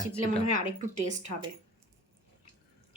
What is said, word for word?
ছিটলে মনে হয় আরেকটু টেস্ট হবে।